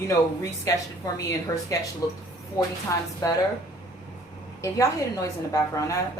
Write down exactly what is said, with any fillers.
you know, resketched it for me, and her sketch looked forty times better. If y'all hear the noise in the background, that,